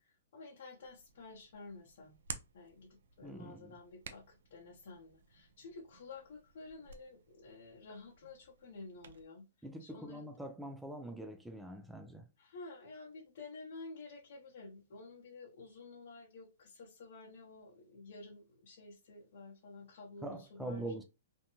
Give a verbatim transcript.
Ama internetten sipariş vermesem, yani gidip böyle hmm. mağazadan bir bakıp denesem mi? Çünkü kulaklıkların hani e, rahatlığı çok önemli oluyor. Gidip bir kulağıma takmam falan mı gerekir yani sence? Ha, yani bir denemen gerekebilir. Onun bir de uzunu var, yok kısası var, ne o yarım şeysi var falan, kablolusu Ka- var. Kablolu.